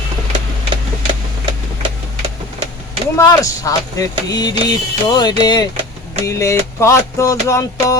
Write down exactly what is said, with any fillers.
তোমার সাথে পিরিত করে দিলে কত যন্ত্রণা